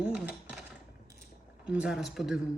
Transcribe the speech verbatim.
Зараз подивимося.